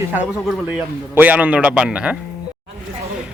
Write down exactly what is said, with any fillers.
সারা বছর করবো ওই আনন্দটা পান না। হ্যাঁ